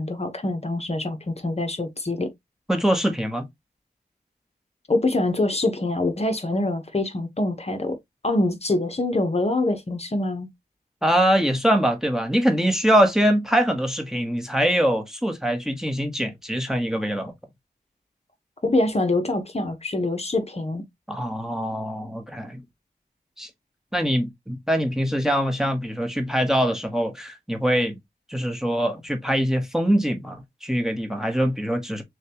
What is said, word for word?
多好看的当时的照片存在手机里。会做视频吗？我不喜欢做视频啊，我不太喜欢那种非常动态的。哦，你指的是那种 vlog 的形式吗？啊，也算吧，对吧？你肯定需要先拍很多视频，你才有素材去进行剪辑成一个 vlog。我比较喜欢留照片，而不是留视频。哦，OK，行。那你那你平时像像比如说去拍照的时候，你会就是说去拍一些风景吗？去一个地方，还是说比如说只是